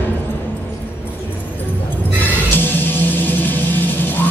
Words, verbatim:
(no speech)